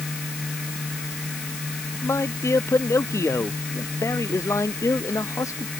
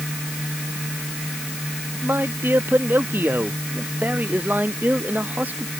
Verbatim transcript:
My dear Pinocchio, the fairy is lying ill in a hospital.